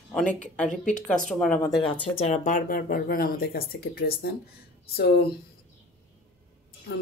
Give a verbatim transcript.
অনেক repeat customer আমাদের আছে যারা বারবার বারবার আমাদের কাছ থেকে ড্রেস নেন। সো